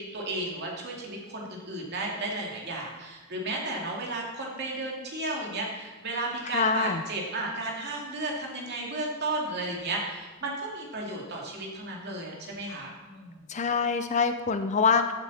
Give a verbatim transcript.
ตัวเองหรือว่าช่วยชีวิตคนอื่นๆได้ได้หลายๆอย่างหรือแม้แต่เนาะเวลาคนไปเดินเที่ยวอย่างเงี้ยเวลามีกาค่รบาดะเจ็บอ่าการห้ามเลือดทำยังไงเบื้องต้นอะไรอย่างเงี้ยมันก็มีประโยชน์ต่อชีวิตทั้งนั้นเลยอะใช่ไหมคะอืมใช่ใช่คุณเพราะว่า